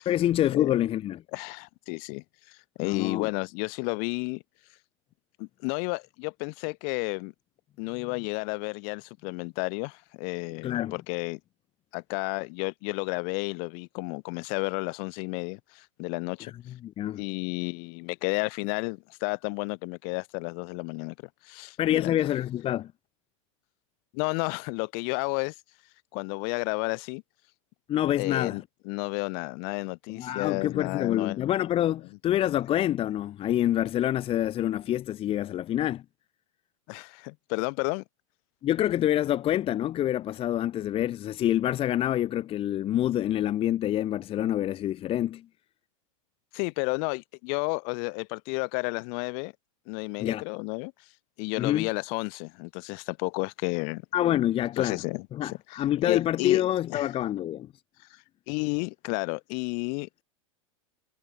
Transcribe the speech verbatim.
Eres hincha de Eh, fútbol en general. sí, sí. Y No, bueno, yo sí lo vi. No iba, yo pensé que no iba a llegar a ver ya el suplementario, eh, claro. porque acá yo, yo lo grabé y lo vi como, comencé a verlo a las once y media de la noche Ah, ya. y me quedé al final, estaba tan bueno que me quedé hasta las dos de la mañana, creo. Pero ya Ya. sabías el resultado. No, no, lo que yo hago es, cuando voy a grabar así, No ves eh, nada. no veo nada, nada de Wow, qué noticias, fuerza de nada, no. voluntad. Bueno, pero te hubieras dado cuenta o no. Ahí en Barcelona se debe hacer una fiesta si llegas a la final. Perdón, perdón. Yo creo que te hubieras dado cuenta, ¿no? ¿Qué hubiera pasado antes de ver? O sea, si el Barça ganaba, yo creo que el mood en el ambiente allá en Barcelona hubiera sido diferente. Sí, pero no, yo, o sea, el partido acá era a las nueve, nueve y media Ya. creo, nueve, y yo lo vi a Ujú. las once, entonces tampoco es que, Ah, bueno, ya, entonces, claro. eh, sí. Ajá, a mitad del Y, y, partido estaba acabando, digamos. y, claro, y